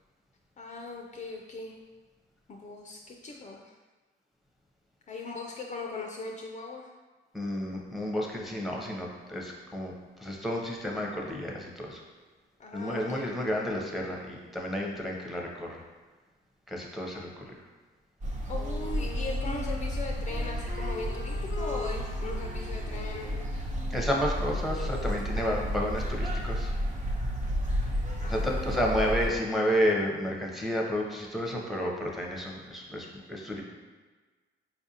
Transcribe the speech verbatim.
Ah, ok, ok. Bosque, Chihuahua. Hay un bosque como conocido en Chihuahua. Mm, un bosque sí, no, sino es como, pues es todo un sistema de cordilleras y todo eso. Es muy, Ah, es ok, muy, es muy grande la sierra y también hay un tren que la recorre, casi todo ese recorrido. uy, ¿y es como un servicio de tren así como bien turístico o es un servicio de tren? Es ambas cosas, o sea, también tiene va- vagones turísticos. O sea, tanto, o sea, mueve, sí mueve mercancía, productos y todo eso, pero, pero también es, un, es, es, es turismo.